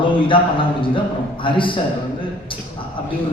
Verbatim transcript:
இதாக பண்ண முடிஞ்சுது. அப்புறம் ஹரிஷ் சார் வந்து அப்படி ஒரு